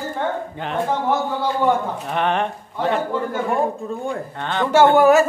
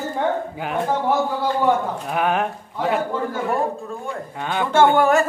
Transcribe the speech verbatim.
ऐसा बहुत लगा हुआ था। हाँ, टूटा हुआ है।